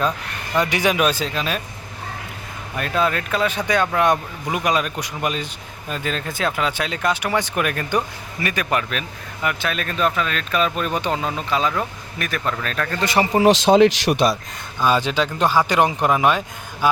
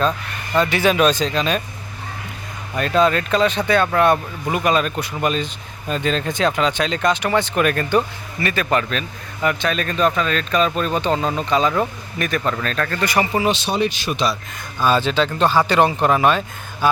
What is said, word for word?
Design রয়েছে এখানে। এটা রেড কালারের সাথে আমরা ব্লু কালারের কুশন বালিশ দিয়ে রেখেছি। আপনারা চাইলে কাস্টমাইজ করে কিন্তু নিতে পারবেন, আর চাইলে কিন্তু আপনারা রেড কালার পরিবর্তে অন্যান্য কালারও নিতে পারবেন। এটা কিন্তু সম্পূর্ণ সলিড সুতার, যেটা কিন্তু হাতে রং করা নয়।